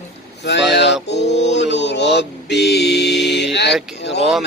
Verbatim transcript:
فيقول ربي أكرمن